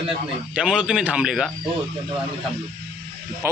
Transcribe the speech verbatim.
नाही, त्यामुळे तुम्ही थांबले का? हो, त्यामुळे आम्ही थांबलो.